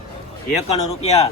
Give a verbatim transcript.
એકાણું રૂપિયા